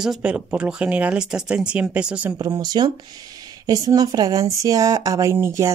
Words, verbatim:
pesos, pero por lo general está hasta en cien pesos en promoción. Es una fragancia avainillada.